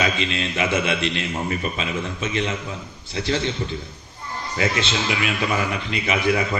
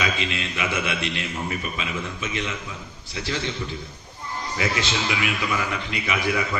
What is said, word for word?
કાકીને દાદા દાદીને મમ્મી પપ્પાને બધાને પગે લાગવાનું. સાચી વાત કે ખોટી વાત? વેકેશન દરમિયાન તમારા નખની કાળજી રાખવાની.